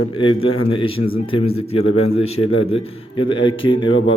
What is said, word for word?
Evde hani eşinizin temizlikli ya da benzeri şeylerdi ya da erkeğin eve bağlı